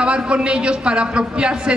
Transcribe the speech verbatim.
acabar con ellos para apropiarse